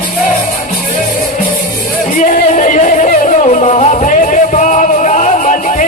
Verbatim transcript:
ये नहीं रो